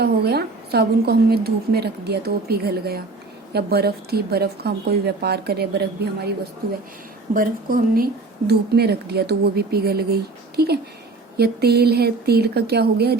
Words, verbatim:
हो गया, साबुन को हमने धूप में रख दिया तो वो पिघल गया, या बर्फ थी, बर्फ का हम कोई व्यापार करे, बर्फ भी हमारी वस्तु है, बर्फ को हमने धूप में रख दिया तो वो भी पिघल गई, ठीक है। या तेल है, तेल का क्या हो गया,